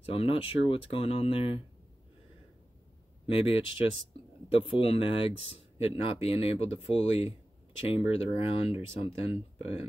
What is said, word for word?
So I'm not sure what's going on there. Maybe it's just the full mags, it not being able to fully chamber the round or something, but